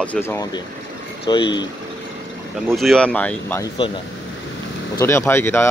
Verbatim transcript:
吃的葱花饼，所以忍不住又要买买一份了。我昨天有拍给大家。